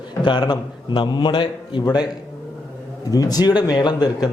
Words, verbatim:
കാരണം നമ്മുടെ ഇവിടെ രുചിയുടെ മേളം തീർക്കുന്ന